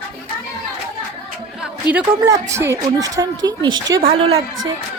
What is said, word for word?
কীরকম লাগছে অনুষ্ঠানটি? নিশ্চয়ই ভালো লাগছে।